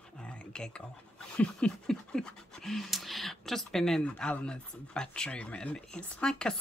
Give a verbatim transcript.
uh, giggle. I've just been in Eleanor's bedroom and it's like a